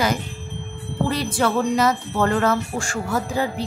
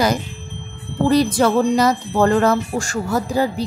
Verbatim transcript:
পুরীর জগন্নাথ, বলরাম ও সুভদ্রার